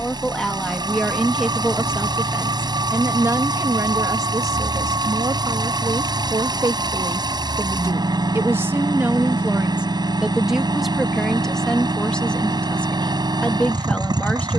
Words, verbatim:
powerful ally, we are incapable of self-defense, and that none can render us this service more powerfully or faithfully than the Duke. It was soon known in Florence that the Duke was preparing to send forces into Tuscany. A big fella, Master